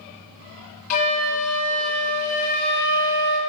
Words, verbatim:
(no speech)